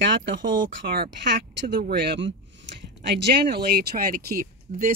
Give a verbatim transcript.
got the whole car packed to the rim. I generally try to keep this